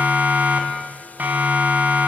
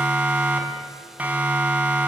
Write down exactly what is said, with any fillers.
(no speech)